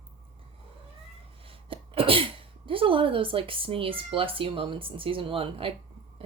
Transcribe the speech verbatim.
There's a lot of those, like, sneeze, bless you moments in season one. I